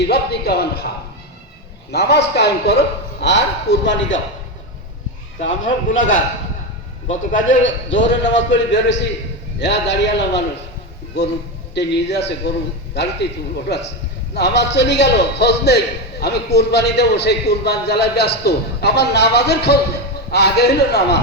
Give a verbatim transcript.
রব্বিকা ওয়ানহার, নামাজ কায়েম করো আর কুরবানি দাও। তা আমরা গুনাহগার, গতকালে জোহরের নামাজ পড়ে বেরোছি, এরা দাঁড়িয়ালা মানুষ, গরু টেনে আছে, গরু গাড়িতেই ওঠা আছে, নামাজ চলে গেল, খোঁজ নেই, আমি কুরবানি দেবো, সেই কুরবান জ্বালায় ব্যস্ত, আমার নামাজের খোঁজ নেই, আগে হইলো নামাজ।